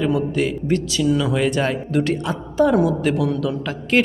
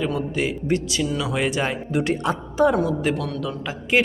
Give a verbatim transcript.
মধ্যে বিচ্ছিন্ন হয়ে যায়, দুটি আত্মার মধ্যে বন্ধনটা কেটে